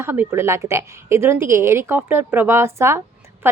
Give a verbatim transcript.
ಹಮ್ಮಿಕೊಳ್ಳಲಾಗಿದೆ. ಇದರೊಂದಿಗೆ ಹೆಲಿಕಾಪ್ಟರ್ ಪ್ರವಾಸ